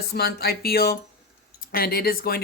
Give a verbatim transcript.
this month, I feel, and it is going to